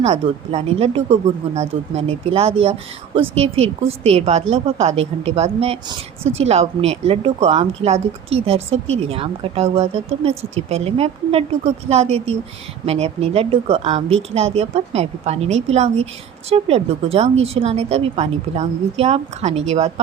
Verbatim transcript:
गुनगुना दूध पिलाने। लड्डू को गुनगुना दूध मैंने पिला दिया। उसके फिर कुछ देर बाद, लगभग आधे घंटे बाद, मैं सोची लाओ अपने लड्डू को आम खिला दूँ, क्योंकि इधर सबके लिए आम कटा हुआ था। तो मैं सोची पहले मैं अपने लड्डू को खिला देती हूँ। मैंने अपने लड्डू को आम भी खिला दिया, पर मैं भी पानी नहीं पिलाऊँगी। जब लड्डू को जाऊँगी खिलाने तभी पानी पिलाऊँगी, क्योंकि आम खाने के बाद